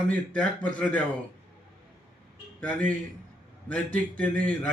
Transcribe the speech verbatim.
त्यांनी त्यागपत्र द्यावं, त्यांनी नैतिकतेने